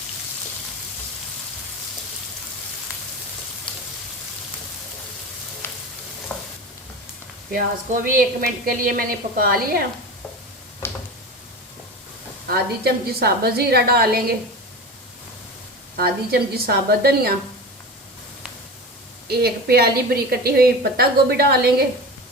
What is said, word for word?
प्याज को भी एक मिनट के लिए मैंने पका लिया। आधी चमची साबुत जीरा डालेंगे, आधी चमची साबुत धनिया, एक प्याली बरीक कटी हुई पत्ता गोभी डालेंगे,